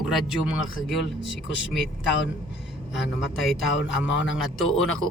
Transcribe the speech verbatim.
radyo mga kagyol si Cosmate taon uh, namatay taon amaw na nga tuon ako